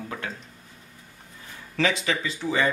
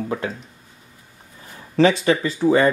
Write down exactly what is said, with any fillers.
button. Next step is to add